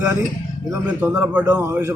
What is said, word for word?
కానీ ఏదో మేము తొందరపడ్డాం ఆవేశ